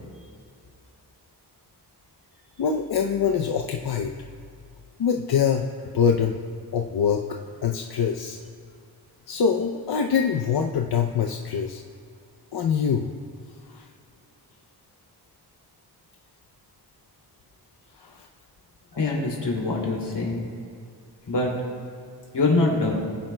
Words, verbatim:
Well, everyone is occupied with their burden of work and stress. So I didn't want to dump my stress on you. I understood what you're saying, but you're not dumb.